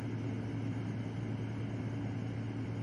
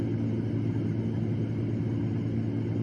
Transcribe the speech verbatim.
(no speech)